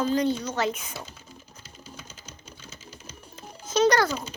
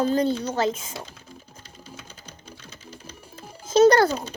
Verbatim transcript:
없는 이유가 있어. 힘들어서 그래.